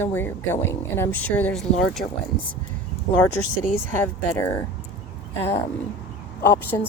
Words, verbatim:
where you're going, and I'm sure there's larger ones. Larger cities have better um, options